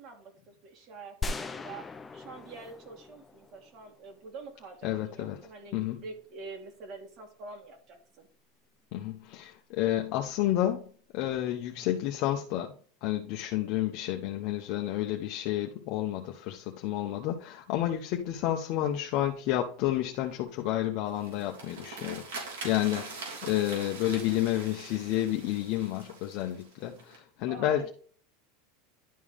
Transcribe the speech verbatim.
Ne yapmak istiyorsun iş hayatında? Şu an bir yerde çalışıyor musun? Mesela şu an e, burada mı kalacaksın? Evet, evet. Hani Hı-hı. direkt e, mesela lisans falan mı yapacaksın? Hı-hı. Ee, aslında e, yüksek lisans da hani düşündüğüm bir şey benim. Henüz hani öyle bir şey olmadı, fırsatım olmadı. Ama yüksek lisansımı hani şu anki yaptığım işten çok çok ayrı bir alanda yapmayı düşünüyorum. Yani e, böyle bilime ve fiziğe bir ilgim var özellikle. Hani Aa, belki